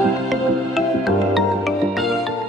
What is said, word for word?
(no speech)